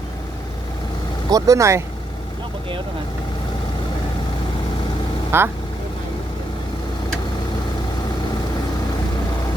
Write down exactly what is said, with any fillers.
กดด้วยหน่อยยกบนเอวด้วยนะฮะ